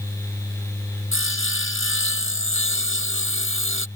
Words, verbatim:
(no speech)